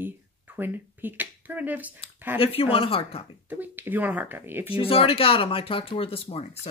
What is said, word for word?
Twin Peak Primitives. If you want a hard copy. The week. If you want a hard copy. If you She's want... already got them. I talked to her this morning. So.